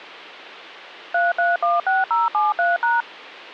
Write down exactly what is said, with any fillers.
(no speech)